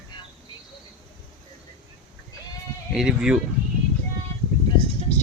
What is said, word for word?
ఇది వ్యూ.